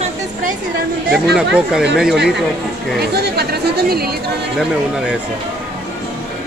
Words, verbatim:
Deme una coca de medio litro. Que... Eso de cuatrocientos mililitros. Deme una de esas.